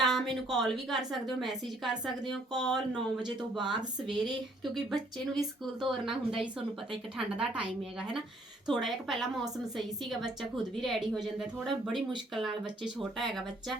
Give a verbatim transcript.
ਤਾਂ ਮੈਨੂੰ ਕਾਲ ਵੀ ਕਰ ਸਕਦੇ ਹੋ, ਮੈਸੇਜ ਕਰ ਸਕਦੇ ਹੋ। ਕਾਲ ਨੌ ਵਜੇ ਤੋਂ ਬਾਅਦ ਸਵੇਰੇ, ਕਿਉਂਕਿ ਬੱਚੇ ਨੂੰ ਵੀ ਸਕੂਲ ਤੋਰਨਾ ਹੁੰਦਾ ਹੀ, ਤੁਹਾਨੂੰ ਪਤਾ ਇੱਕ ਠੰਡ ਦਾ ਟਾਈਮ ਹੈਗਾ ਹੈ ਨਾ। ਥੋੜਾ ਜਿਹਾ ਪਹਿਲਾਂ ਮੌਸਮ ਸਹੀ ਸੀਗਾ, ਬੱਚਾ ਖੁਦ ਵੀ ਰੈਡੀ ਹੋ ਜਾਂਦਾ ਥੋੜਾ, ਬੜੀ ਮੁਸ਼ਕਲ ਨਾਲ ਬੱਚੇ, ਛੋਟਾ ਹੈਗਾ ਬੱਚਾ,